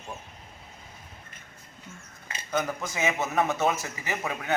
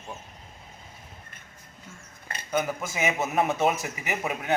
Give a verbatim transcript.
அந்த பூசணியை இப்போ வந்து நம்ம தோல் செத்துட்டு பொடி